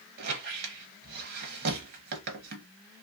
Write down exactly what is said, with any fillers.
(no speech)